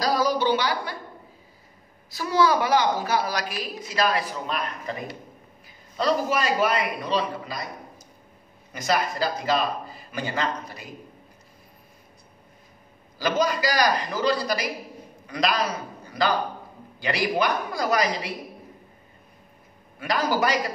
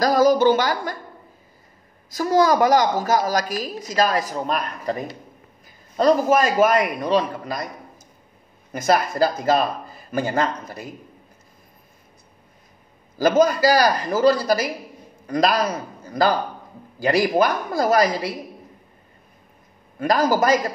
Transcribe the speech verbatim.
Dan lalu perumpamaan mah. Semua bala pungka lelaki sida es rumah tadi. Lalu berguai-guai nurun ke penai. Ngesah sida tiga menyenak tadi. Lebuah ke nurun tadi. Endang, endak. Jari puang melawai jadi. Endang berbaik ke